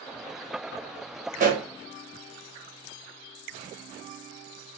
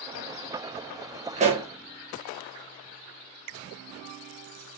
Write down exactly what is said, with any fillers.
(no speech)